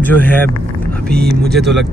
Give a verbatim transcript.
जो है अभी मुझे तो लगता